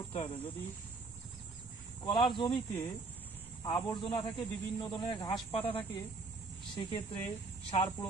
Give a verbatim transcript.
করতে হবে। যদি কলার জমিতে আবর্জনা থাকে, বিভিন্ন ধরনের ঘাস পাতা থাকে, সেক্ষেত্রে সার